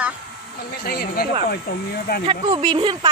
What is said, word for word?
มันไม่เคยเห็นว่าจะปล่อยตรงนี้บ้างถ้ากูบินขึ้นไป